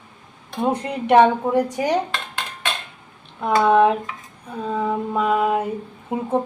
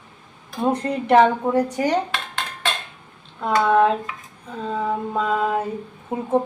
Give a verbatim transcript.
মুসুর ডাল করেছে আর ফুলকপি